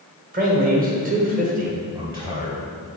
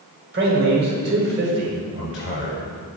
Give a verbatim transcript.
Pray leaves two fifty on Twitter.